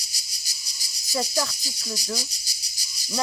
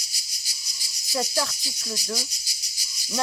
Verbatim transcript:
Cet article deux